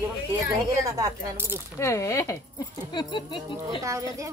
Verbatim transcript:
Dia dia nak kat nan aku. Eh.